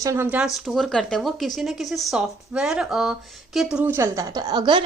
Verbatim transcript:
हम जहाँ स्टोर करते हैं वो किसी न किसी सॉफ्टवेयर के थ्रू चलता है। तो अगर